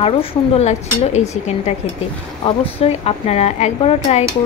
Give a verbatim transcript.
আরও সুন্দর লাগছিল এই চিকেনটা খেতে। অবশ্যই আপনারা একবারও ট্রাই করুন।